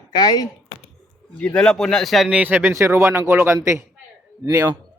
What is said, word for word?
Kay gidala po na siya ni seven zero one ang Colocante. Ni oh.